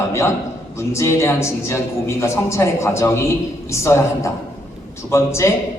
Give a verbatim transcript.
하면 문제에 대한 진지한 고민과 성찰의 과정이 있어야 한다. 두 번째,